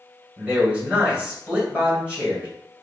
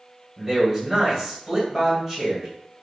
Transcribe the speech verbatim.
There was nice split-bottomed chairs.